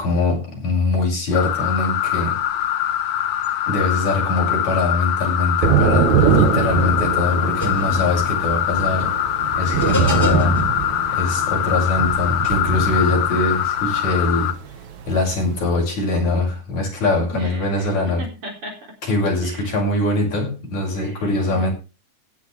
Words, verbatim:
como muy cierto en el que debes estar como preparado mentalmente para literalmente todo, porque no sabes qué te va a pasar. Es que es otro acento, que inclusive ya te escuché el, el acento chileno mezclado con el venezolano, que igual se escucha muy bonito, no sé, curiosamente.